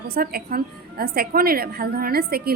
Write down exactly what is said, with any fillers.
তাৰপাছত এখন চেকনিৰে ভাল ধৰণে চেকি